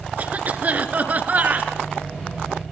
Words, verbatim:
(no speech)